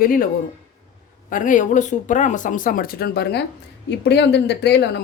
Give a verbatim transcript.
வெளியில் வரும் பாருங்கள். எவ்வளோ சூப்பராக நம்ம சம்சா மடிச்சிட்டோன்னு பாருங்கள். இப்படியே வந்து இந்த ட்ரேயில் நம்ம